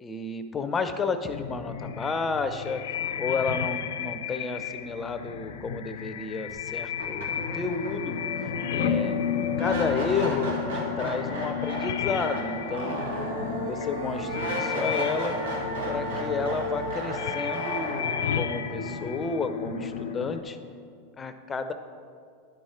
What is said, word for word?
E por mais que ela tire uma nota baixa, ou ela não não tenha assimilado como deveria certo conteúdo, eh, cada erro traz um aprendizado. Então, você mostra isso a ela para que ela vá crescendo como pessoa, como estudante a cada